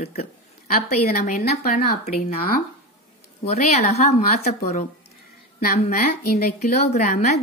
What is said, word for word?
இருக்கு. அப்ப இதை நம்ம என்ன பண்ணோம் அப்படின்னா ஒரே அழகா மாத்த போறோம். நம்ம இந்த கிலோகிராம